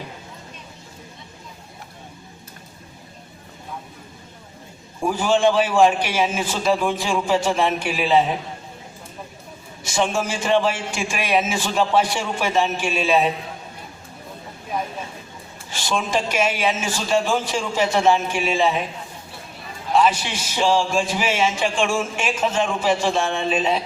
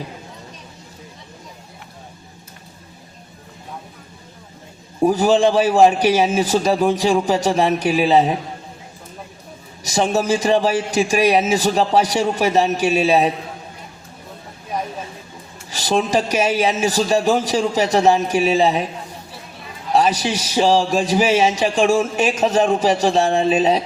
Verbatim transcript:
उज्ज्वलाबाई वाडके यांनी सुद्धा दोनशे रुपयाचं दान केलेलं आहे. संगमित्राबाई तित्रे यांनी सुद्धा पाचशे रुपये दान केलेले आहेत. सोनटक्के आई यांनी सुद्धा दोनशे रुपयाचं दान केलेलं आहे. आशिष गजबे यांच्याकडून एक हजार रुपयाचं दान आलेलं आहे.